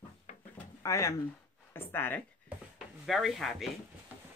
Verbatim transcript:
I am ecstatic, very happy.